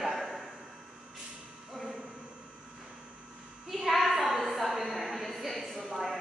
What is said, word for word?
He has all this stuff in there. He just gets to rely on